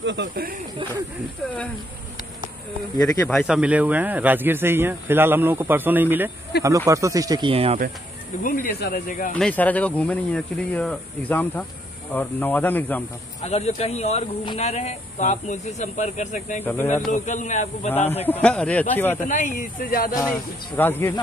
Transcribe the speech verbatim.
ये देखिए भाई साहब मिले हुए हैं, राजगीर से ही हैं। फिलहाल हम लोगों को परसों नहीं मिले, हम लोग परसों से स्टे किए हैं यहाँ पे। घूम लिए सारा जगह? नहीं, सारा जगह घूमे नहीं है, एक्चुअली एग्जाम था और नवादा में एग्जाम था। अगर जो कहीं और घूमना रहे तो आप मुझसे संपर्क कर सकते हैं, क्योंकि मैं लोकल में आपको बता सकता हूँ। अरे अच्छी बात है। नहीं, इससे ज्यादा नहीं। राजगीर ना